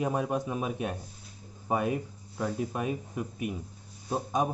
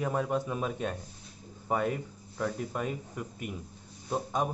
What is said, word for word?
हमारे पास नंबर क्या है फाइव, ट्वेंटी फाइव, फिफ्टीन। तो अब